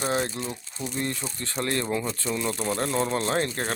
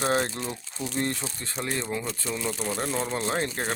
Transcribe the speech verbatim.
এগুলো খুবই শক্তিশালী এবং হচ্ছে উন্নত মানের, নর্মাল না। এনকে